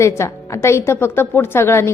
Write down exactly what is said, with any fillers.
द्यायचा. आता इथं फक्त पोट सगळा